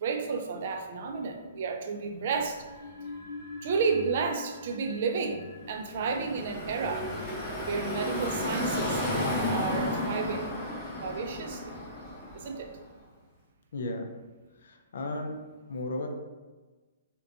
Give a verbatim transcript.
grateful for that phenomenon. We are truly blessed, truly blessed to be living and thriving in an era where medical sciences are thriving, vivaciously, isn't it? Yeah, and moreover,